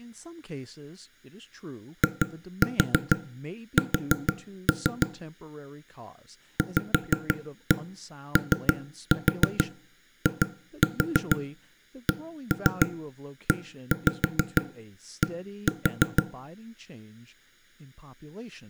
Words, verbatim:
In some cases, it is true, the demand may be due to some temporary cause, as in a period of unsound land speculation. But usually, the growing value of location is due to a steady and abiding change in population